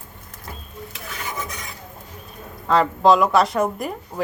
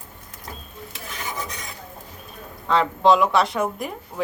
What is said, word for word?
আর বলক আসা অবধি